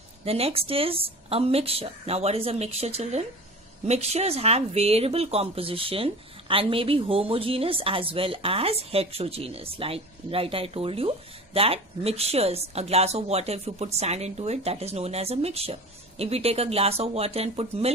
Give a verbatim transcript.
The next is a mixture. Now what is a mixture, children? Mixtures have variable composition and may be homogeneous as well as heterogeneous. Like, right, I told you that mixtures, a glass of water, if you put sand into it, that is known as a mixture. If we take a glass of water and put milk